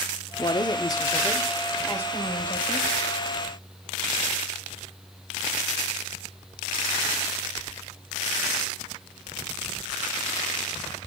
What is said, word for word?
What is it, Mister Clifford? Ice cream and cookies.